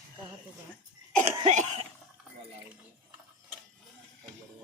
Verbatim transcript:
कहाँ तो कहाँ